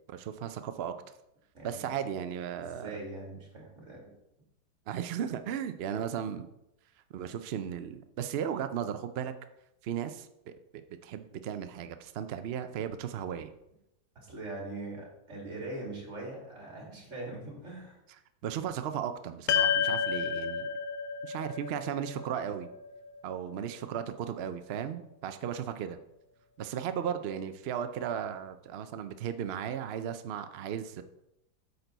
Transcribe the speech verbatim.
بشوفها ثقافة اكتر. بس يعني عادي يعني ب- ازاي يعني؟ مش فاهم ده. أيوة. يعني مثلا ما بشوفش ان ال... بس هي وجهات نظر، خد بالك. في ناس ب... ب... بتحب تعمل حاجة بتستمتع بيها، فهي بتشوفها هواية. اصل يعني القرايه مش هوايه؟ انا مش فاهم. بشوفها ثقافة أكتر بصراحة، مش عارف ليه يعني. مش عارف، يمكن عشان ماليش في القراءة قوي، أو ماليش في قراءة الكتب قوي، فاهم؟ فعشان كده بشوفها كده. بس بحب برضو يعني في أوقات كده بتبقى مثلا بتهب معايا، عايز أسمع، عايز